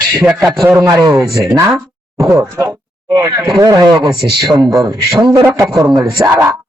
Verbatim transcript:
একটা ফোর মারি হয়েছে না, ফোর ফোর হয়ে গেছে, সুন্দর সুন্দর একটা ফোর মেরেছে। আর